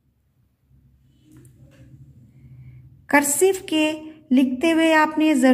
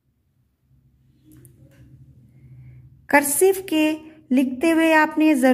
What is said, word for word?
cursive के लिखते हुए आपने